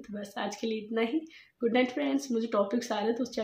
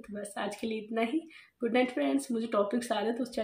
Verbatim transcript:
तो बस आज के लिए इतना ही। Good night friends. मुझे टॉपिक्स आ रहे तो उस